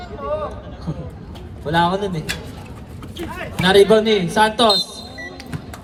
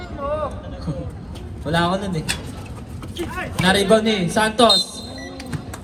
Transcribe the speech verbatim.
Wala ako nun eh. Na-rebound ni Santos.